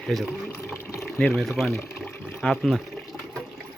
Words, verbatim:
ह्याच्यात निर्मित पाणी आतनं